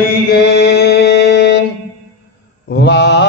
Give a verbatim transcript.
गे वा